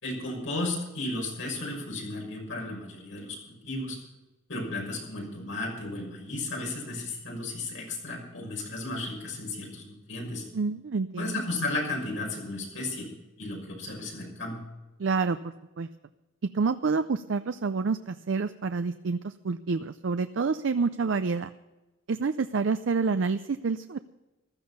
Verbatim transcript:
El compost y los test suelen funcionar bien para la mayoría de los cultivos, pero plantas como el tomate o el maíz a veces necesitan dosis extra o mezclas más ricas en ciertos nutrientes. Mm, Puedes entiendo. ajustar la cantidad según la especie y lo que observes en el campo. Claro, por supuesto. ¿Y cómo puedo ajustar los abonos caseros para distintos cultivos, sobre todo si hay mucha variedad? ¿Es necesario hacer el análisis del suelo?